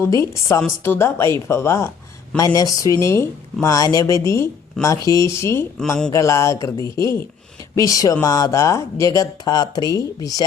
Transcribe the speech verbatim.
സംസ്തുത വൈഭവ മനസ്വിനി മാനവതി മഹേഷി മംഗളാകൃതി വിശ്വമാതാ ജഗദ്ധാത്രി വിശ